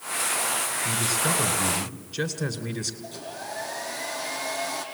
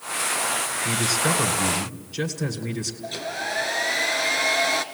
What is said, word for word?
We discovered beauty, just as we discovered